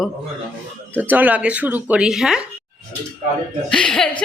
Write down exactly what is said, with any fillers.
তো চলো আগে শুরু করি। হ্যাঁ